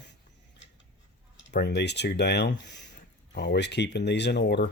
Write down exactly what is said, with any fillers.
Bring these two down. Always keeping these in order.